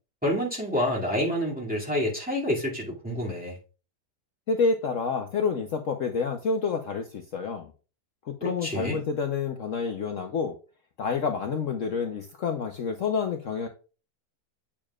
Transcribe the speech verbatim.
젊은 층과 나이 많은 분들 사이에 차이가 있을지도 궁금해. 세대에 따라 새로운 인사법에 대한 수용도가 다를 수 있어요. 보통 젊은 그렇지. 세대는 변화에 유연하고 나이가 많은 분들은 익숙한 방식을 선호하는 경향